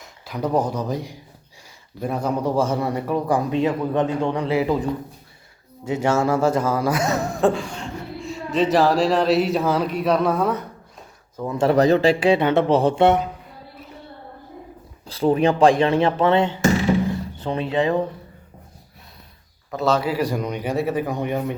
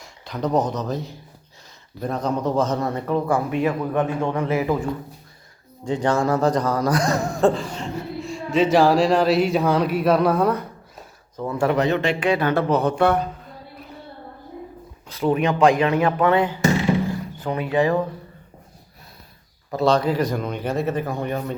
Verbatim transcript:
ठंड बहुत आ बई, बिना काम तो बाहर ना निकलो। काम भी है, कोई गल नहीं, दो दिन लेट हो जू, जे जान आ तो जहान आ जे जान ना रही जहान की करना है ना। सो अंदर बह जाओ टेक के, ठंड बहुत आ। स्टोरियां पाई जानियां आपां ने, सुनी जाओ, पर ला के किसी को नहीं कहते, किते कहो यार